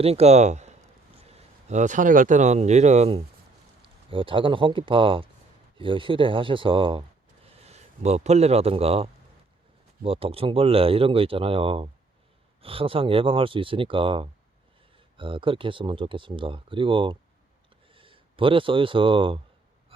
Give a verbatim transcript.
그러니까 어, 산에 갈 때는 이런 어, 작은 홍기파 휴대하셔서 뭐 벌레라든가 뭐 독청벌레 이런 거 있잖아요. 항상 예방할 수 있으니까 어, 그렇게 했으면 좋겠습니다. 그리고 벌에 쏘여서